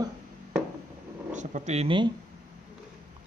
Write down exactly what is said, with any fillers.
seperti ini.